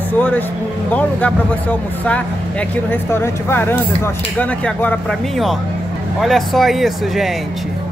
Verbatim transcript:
Um bom lugar para você almoçar é aqui no restaurante Varandas, ó. Chegando aqui agora para mim, ó. Olha só isso, gente.